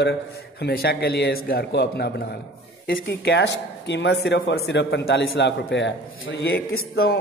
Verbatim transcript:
और हमेशा के लिए इस घर को अपना बना लें। इसकी कैश कीमत सिर्फ और सिर्फ पैंतालीस लाख रुपए है। तो ये किस्तों